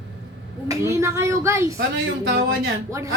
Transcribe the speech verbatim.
Bumili na kayo guys. Paano yung tawa niyan?